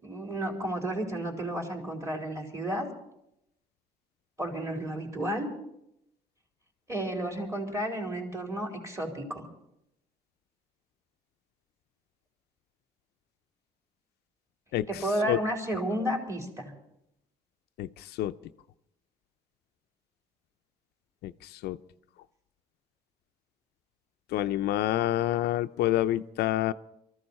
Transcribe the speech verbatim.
No, como tú has dicho, no te lo vas a encontrar en la ciudad, porque no es lo habitual. Eh, lo vas a encontrar en un entorno exótico. Te puedo dar Exó- una segunda pista. exótico. Exótico. ¿Tu animal puede habitar